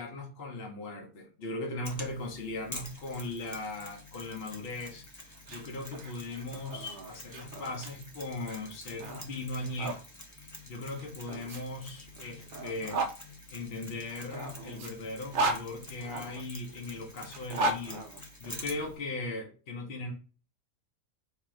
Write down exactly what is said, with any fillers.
con la muerte. Yo creo que tenemos que reconciliarnos con la, con la madurez. Yo creo que podemos hacer las paces con ser vino añejo. Yo creo que podemos este, entender el verdadero valor que hay en el ocaso de la vida. Yo creo que, que no tienen